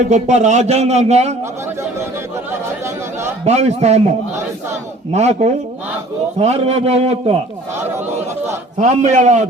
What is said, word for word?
గొప్ప రాజ్యాంగంగా భావిస్తాము. మాకు సార్వభౌమత్వ సామ్యవాద